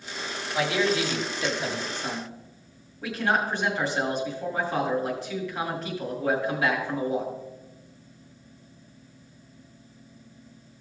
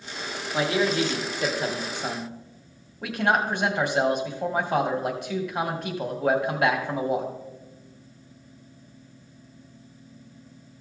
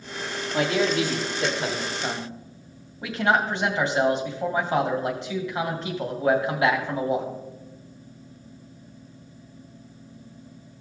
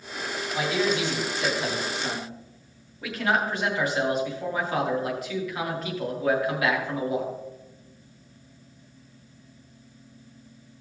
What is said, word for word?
My dear Zizi, said Tubby's son, we cannot present ourselves before my father like two common people who have come back from a walk.